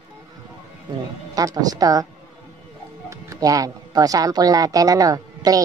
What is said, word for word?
Hmm. Tapos to, yan. O, sample natin, ano, clay.